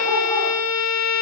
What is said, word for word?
(no speech)